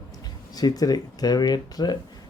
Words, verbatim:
சித்திரை தேவையற்ற